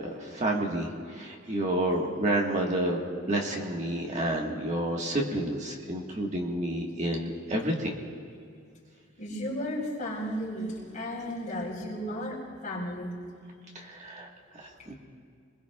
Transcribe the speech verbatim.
uh, family, your grandmother blessing me, and your siblings including me in everything. Your family, and uh, you are family.